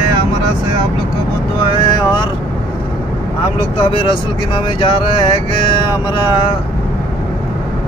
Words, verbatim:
हमारा से आप लोग का बहुत दुआ है। और हम लोग तो अभी रसूल कीमा में जा रहे हैं कि हमारा